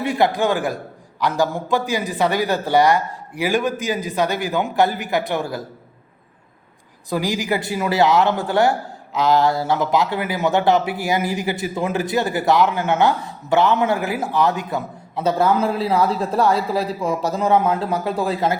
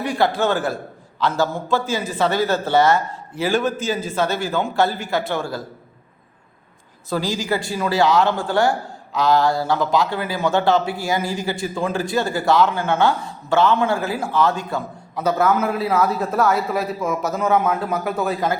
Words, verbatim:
கல்வி கற்றவர்கள் அந்த முப்பத்தி அஞ்சு சதவீதத்தில் எழுபத்தி அஞ்சு சதவீதம் கல்வி கற்றவர்கள். ஸோ நீதி கட்சியினுடைய ஆரம்பத்தில் நம்ம பார்க்க வேண்டிய மொதல் டாபிக் ஏன் நீதி கட்சி தோன்றுச்சு, அதுக்கு காரணம் என்னென்னா பிராமணர்களின் ஆதிக்கம். அந்த பிராமணர்களின் ஆதிக்கத்தில் ஆயிரத்தி தொள்ளாயிரத்தி பதினோராம் ஆண்டு மக்கள் தொகை கணக்கு